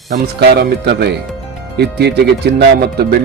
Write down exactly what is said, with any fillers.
ನಮಸ್ಕಾರ ಮಿತ್ರರೇ, ಇತ್ತೀಚೆಗೆ ಚಿನ್ನ ಮತ್ತು ಬೆಳ್ಳಿ